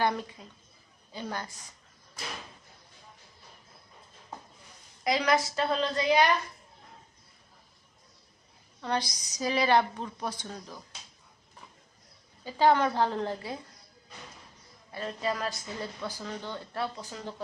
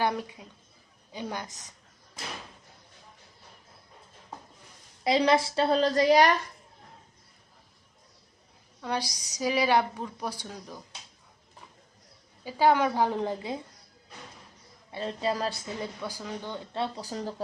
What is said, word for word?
আমি খাই এই মাছ। এই মাছটা হলো যাইয়া আমার ছেলের আব্বুর পছন্দ, এটা আমার ভালো লাগে, আর ওইটা আমার ছেলের পছন্দ, এটাও পছন্দ করে।